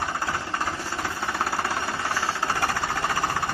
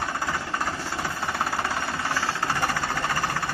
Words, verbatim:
(no speech)